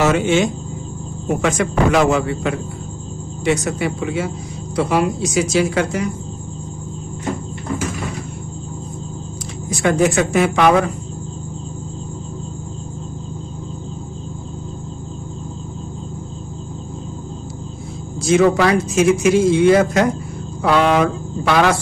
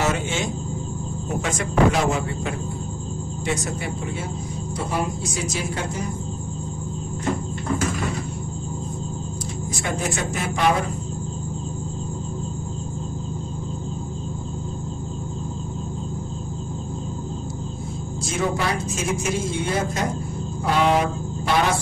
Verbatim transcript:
और ये ऊपर से फुला हुआ भी पर देख सकते हैं फुल गया। तो हम इसे चेंज करते हैं। इसका देख सकते हैं power, zero point three three U F है और बारह